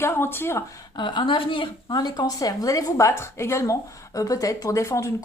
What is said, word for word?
garantir euh, un avenir, hein, les cancers. Vous allez vous battre également, euh, peut-être pour défendre une